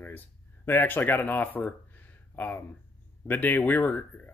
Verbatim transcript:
Anyways, they actually got an offer um, the day we were